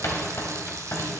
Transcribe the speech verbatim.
(no speech)